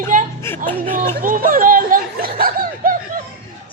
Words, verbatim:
Ang lubo, malalang.